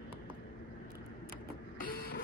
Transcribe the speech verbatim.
(no speech)